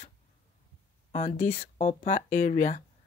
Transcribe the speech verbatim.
on this upper area